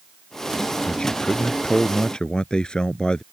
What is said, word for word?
But you could not have told much of what they felt by